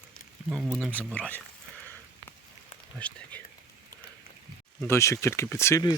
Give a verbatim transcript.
Ну, будемо забирати. Бачите. Дощик тільки підсилюється.